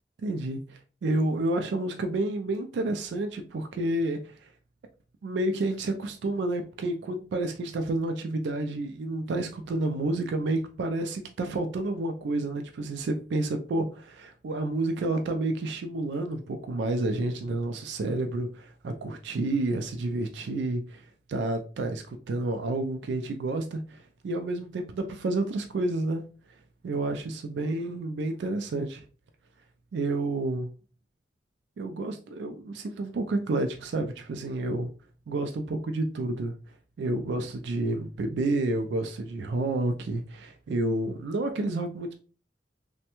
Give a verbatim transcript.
Entendi. Eu, eu acho a música bem, bem interessante porque meio que a gente se acostuma, né? Porque quando parece que a gente tá fazendo uma atividade e não tá escutando a música, meio que parece que tá faltando alguma coisa, né? Tipo assim, você pensa, pô, a música ela tá meio que estimulando um pouco mais a gente, né? Nosso cérebro a curtir, a se divertir, tá, tá escutando algo que a gente gosta e ao mesmo tempo dá para fazer outras coisas, né? Eu acho isso bem, bem interessante. Eu Eu gosto, eu me sinto um pouco eclético, sabe? Tipo assim, eu gosto um pouco de tudo. Eu gosto de M P B, eu gosto de rock, eu não aqueles rock muito